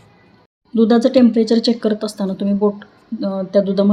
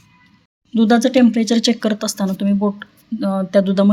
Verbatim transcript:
दुधाचं temperature check करत असताना तुम्ही बोट त्या दुधामध्ये